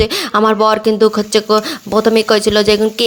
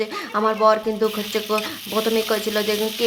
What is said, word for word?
আমার বর কিন্তু হচ্ছে প্রথমে কইছিল যে কি